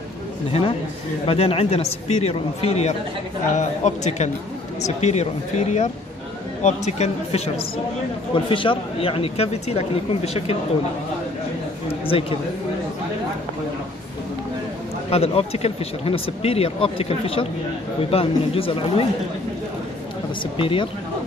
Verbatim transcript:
هنا. بعدين عندنا superior inferior uh, optical superior inferior optical fissures. والفشر يعني كافيتي لكن يكون بشكل طولي زي كذا. هذا الاوبتيكال فيشر. هنا superior optical fissure ويبان من الجزء العلوي. هذا superior